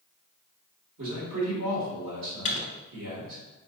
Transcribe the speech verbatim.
Was I pretty awful last night? he asked.